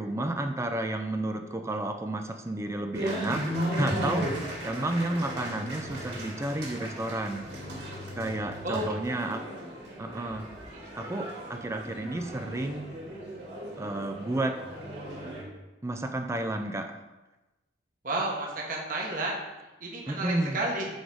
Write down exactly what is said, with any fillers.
Rumah antara yang menurutku kalau aku masak sendiri lebih Iya. enak, atau emang yang makanannya susah dicari di restoran. Kayak Oh. contohnya ak heeh, aku akhir-akhir ini sering, eee, buat masakan Thailand, Kak. Wow, masakan Thailand? Ini menarik Mhm. sekali.